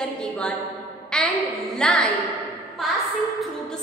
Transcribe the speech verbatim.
given and line passing through the